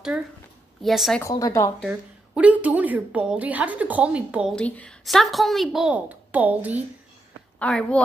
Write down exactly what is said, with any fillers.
Doctor? Yes, I called a doctor. What are you doing here, Baldy? How did you call me Baldy? Stop calling me Bald, Baldy. Alright, well,